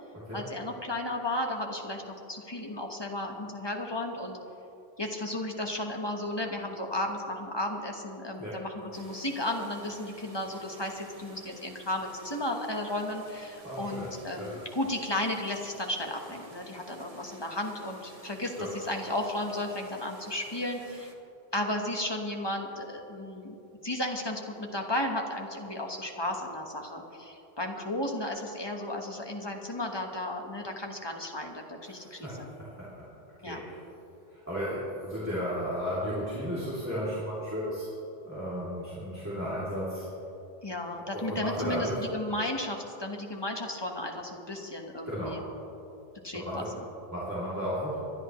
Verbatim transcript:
Okay. Als er noch kleiner war, da habe ich vielleicht noch zu viel ihm auch selber hinterhergeräumt und jetzt versuche ich das schon immer so, ne? Wir haben so abends nach dem Abendessen, ähm, da Ja. machen wir unsere Musik an und dann wissen die Kinder so, das heißt jetzt, die müssen jetzt ihren Kram ins Zimmer, äh, räumen Ah, und, okay, ähm, ja. gut, die Kleine, die lässt sich dann schnell ablenken, ne? Die hat dann irgendwas in der Hand und vergisst, dass Ja. sie's eigentlich aufräumen soll, fängt dann an zu spielen. Aber sie ist schon jemand, ähm sie ist eigentlich ganz gut mit dabei und hat eigentlich irgendwie auch so Spaß an der Sache. Beim Großen, da ist es eher so also so in sein Zimmer, da da ne, da kann ich gar nicht rein, da da kriege ich die Krise. Ja. Okay. Aber sind ja die Routine ist das ja schon mal 'n schönes äh, 'n schöner Einsatz. Ja, damit Und damit macht ihr dann zumindest die mit Gemeinschafts damit die Gemeinschaftsräume einfach so 'n bisschen irgendwie Genau. Und betreten macht lassen. macht dein Mann da auch mit?